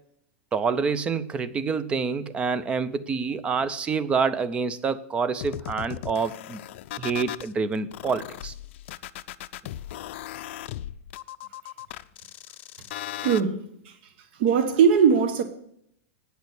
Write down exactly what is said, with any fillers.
Toleration, critical think, and empathy are safeguard against the corrosive hand of hate-driven politics. True. What's even more